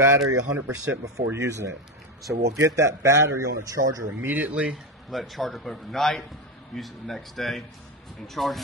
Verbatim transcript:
battery one hundred percent before using it. So we'll get that battery on a charger immediately, let it charge up overnight, use it the next day, and charge it